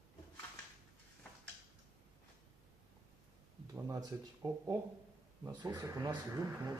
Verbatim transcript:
дванадцять О О. Насосик у нас вимкнувся.